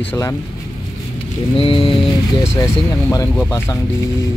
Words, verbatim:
Selan ini G S Racing yang kemarin gua pasang di